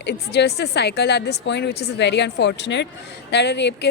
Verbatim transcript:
It's just a cycle at this point, which is very unfortunate that a rape case